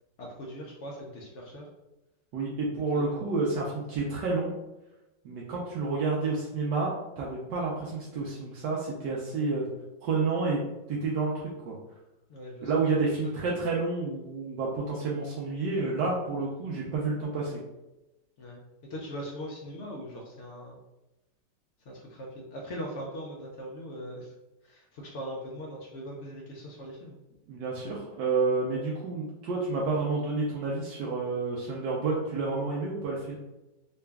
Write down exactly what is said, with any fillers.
à produire, je crois, ça coûtait super cher. Oui, et pour le coup, euh, c'est un film qui est très long, mais quand tu le regardais au cinéma, t'avais pas l'impression que c'était aussi long que ça, c'était assez euh, prenant et t'étais dans le truc, quoi. Ouais, je me Là où il y a souviens. des films très très longs où on va potentiellement s'ennuyer, euh, là, pour le coup, j'ai pas vu le temps passer. Ouais. Et toi, tu vas souvent au cinéma ou genre c'est un, c'est un truc rapide? Après, là, on fait un peu en mode interview. euh, Faut que je parle un peu de moi. Non, tu veux pas me poser des questions sur les films? Bien sûr. Euh, mais du coup, toi, tu m'as pas vraiment donné ton avis sur euh, Thunderbolt, tu l'as vraiment aimé ou pas le film?